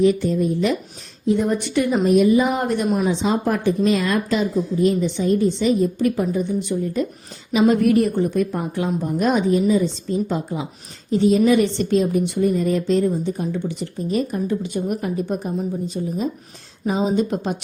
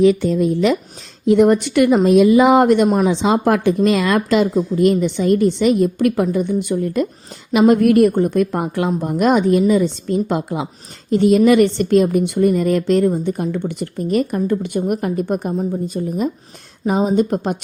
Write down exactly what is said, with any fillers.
தேவையில்லை. இதை வச்சுட்டு நம்ம எல்லா விதமான சாப்பாட்டுக்குமே ஆப்டாக இருக்கக்கூடிய இந்த சைடிஷை எப்படி பண்ணுறதுன்னு சொல்லிட்டு நம்ம வீடியோக்குள்ளே போய் பார்க்கலாம் வாங்க. அது என்ன ரெசிபின்னு பார்க்கலாம். இது என்ன ரெசிபி அப்படின்னு சொல்லி நிறைய பேர் வந்து கண்டுபிடிச்சிருப்பீங்க. கண்டுபிடிச்சவங்க கண்டிப்பாக கமெண்ட் பண்ணி சொல்லுங்கள். நான் வந்து இப்போ பச்சை